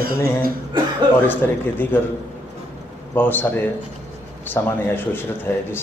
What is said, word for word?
इतने हैं और इस तरह खेती कर बहुत सारे सामान यहाँ शोषित है जिस